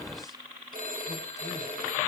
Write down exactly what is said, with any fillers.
(no speech)